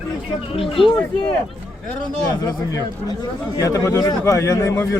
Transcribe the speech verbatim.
Я зрозумів. Я тебе дуже кохаю, я неймовірно.